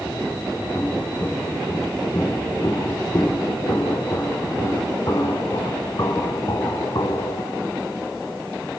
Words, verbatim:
(no speech)